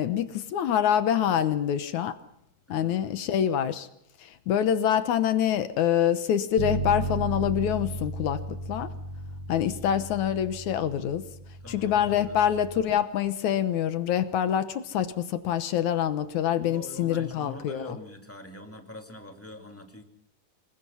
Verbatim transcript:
Bir kısmı harabe halinde şu an. Hani şey var. Böyle zaten hani e, sesli rehber falan alabiliyor musun kulaklıkla? Hani istersen öyle bir şey alırız. Çünkü ben rehberle tur yapmayı sevmiyorum. Rehberler çok saçma sapan şeyler anlatıyorlar. Benim Doğru. sinirim Bence normal kalkıyor. almıyor tarihi. Onlar parasına bakıyor, anlatıyor.